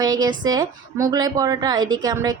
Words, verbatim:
হয়ে গেছে মোগলাই পরোটা। এদিকে আমরা